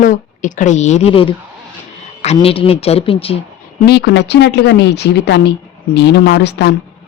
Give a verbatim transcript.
ఇక్కడ ఏదీ లేదు. అన్నిటినీ జరిపించి నీకు నచ్చినట్లుగా నీ జీవితాన్ని నేను మారుస్తాను.